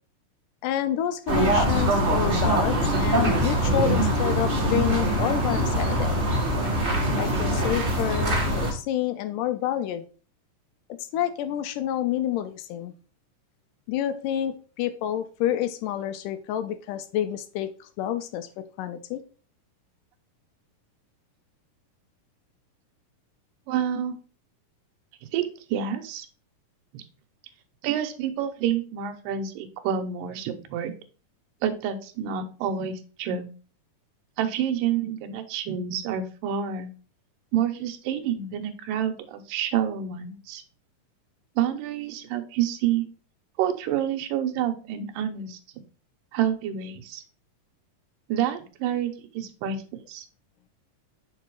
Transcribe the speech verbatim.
And those connections are hard and mutual instead of draining or one sided. I feel safer, more seen, and more valued. It's like emotional minimalism. Do you think people fear a smaller circle because they mistake closeness for quantity? Well, I think yes, because people think more friends equal more support, but that's not always true. A few genuine connections are far more sustaining than a crowd of shallow ones. Boundaries help you see who truly shows up in honest, healthy ways. That clarity is priceless.